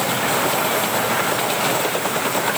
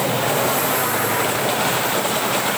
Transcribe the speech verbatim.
(no speech)